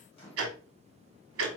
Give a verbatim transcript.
(no speech)